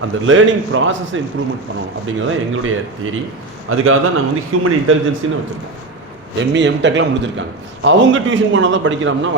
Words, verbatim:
அந்த லேர்னிங் ப்ராசஸை இம்ப்ரூவ்மெண்ட் பண்ணணும் அப்படிங்கிறது தான் எங்களுடைய தியரி. அதுக்காக தான் நாங்கள் வந்து ஹியூமன் இன்டெலிஜென்ஸ்னு வச்சுருக்கோம். எம்இ எம்டெக்லாம் முடிச்சிருக்காங்க. அவங்க டியூஷன் போனால் தான் படிக்கிறாங்கன்னா